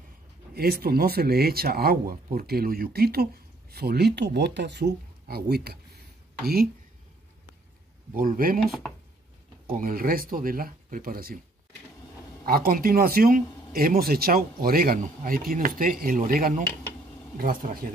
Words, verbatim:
Esto no se le echa agua porque el oyuquito solito bota su agüita. Y volvemos con el resto de la preparación. A continuación hemos echado orégano. Ahí tiene usted el orégano rastrajero.